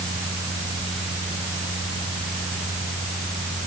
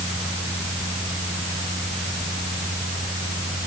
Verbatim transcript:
(no speech)